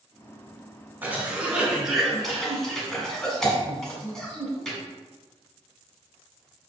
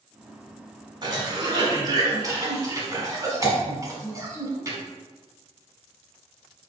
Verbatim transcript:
(no speech)